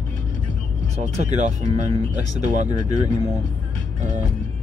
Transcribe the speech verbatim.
So I took it off them and I said they weren't going to do it anymore. Um,